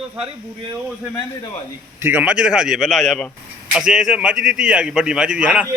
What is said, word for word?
ਸਾਰੀ ਬੂਰੀਆਂ ਉਹ ਉਸੇ ਮਹਿੰਦੇ ਦਵਾ ਜੀ। ਠੀਕ ਆ, ਮੱਝ ਦਿਖਾ ਦਈਏ ਪਹਿਲਾਂ, ਆ ਜਾ ਆਪਾਂ। ਅਸੀਂ ਇਸੇ ਮੱਝ ਦੀ ਧੀ ਆ ਗਈ, ਵੱਡੀ ਮੱਝ ਦੀ, ਹਨਾ।